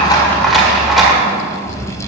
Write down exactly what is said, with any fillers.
(no speech)